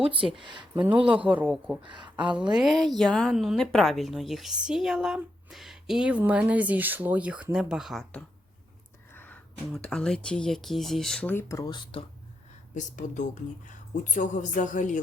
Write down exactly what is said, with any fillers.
році минулого року. Але я ну, неправильно їх сіяла, і в мене зійшло їх небагато. От, але ті, які зійшли, просто безподобні. У цього взагалі